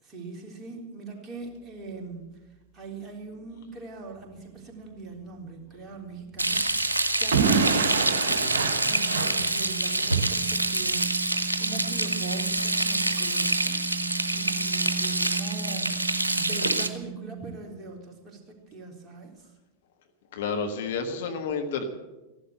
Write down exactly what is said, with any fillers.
Sí, sí, sí. Mira que eh, hay, hay un creador, a mí siempre se me olvida el nombre, un creador mexicano que hace desde la perspectiva como filosófica, como psicológica, y es como ver la película pero desde otras perspectivas, ¿sabes? Claro, sí, esos son muy inter-